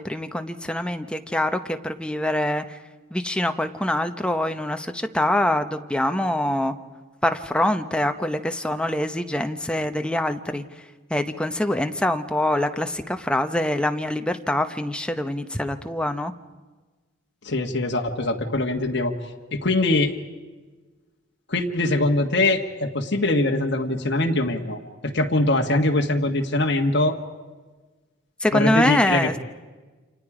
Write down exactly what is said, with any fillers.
Primi condizionamenti è chiaro che per vivere vicino a qualcun altro o in una società dobbiamo far fronte a quelle che sono le esigenze degli altri e di conseguenza un po' la classica frase la mia libertà finisce dove inizia la tua, no? Sì, sì, esatto, esatto, è quello che intendevo. E quindi, quindi secondo te è possibile vivere senza condizionamenti o meno? Perché appunto se anche questo è un condizionamento, Secondo vorrebbe dire me che...